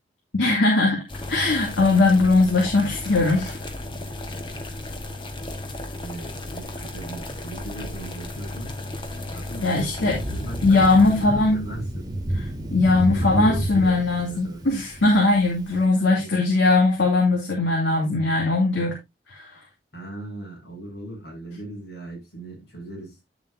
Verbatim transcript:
Ama ben bronzlaşmak istiyorum. Ya işte yağımı falan yağımı falan sürmen lazım. Hayır, bronzlaştırıcı yağımı falan da sürmen lazım yani onu diyorum. Ha, olur olur hallederiz ya hepsini çözeriz.